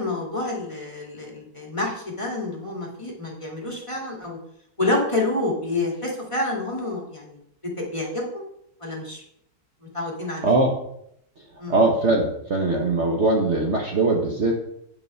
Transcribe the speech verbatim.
موضوع ال ال المحشي ده إن هو ما في ما بيعملوش فعلًا أو ولو كلوه بيحسّوا فعلًا إن هم يعني بت بيعجبهم والّا مش متعودين عليه؟ آه، إمم. آه فعلًا، فعلًا يعني موضوع ال المحشي دوّة بالذات